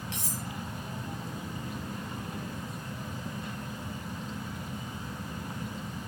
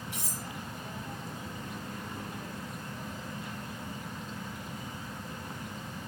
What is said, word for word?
(no speech)